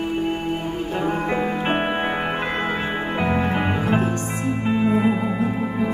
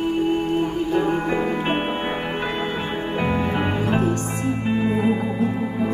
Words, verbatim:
(no speech)